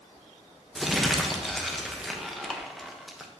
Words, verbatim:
(no speech)